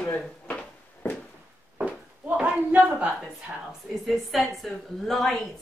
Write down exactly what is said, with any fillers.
What I love about this house is this sense of light